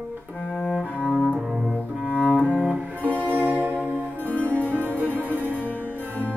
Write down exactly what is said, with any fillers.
(no speech)